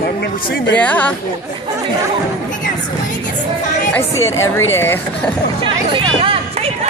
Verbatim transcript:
I've never seen that. Yeah. I see it every day.